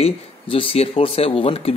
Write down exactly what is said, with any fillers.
जो shear force है वो वन किलो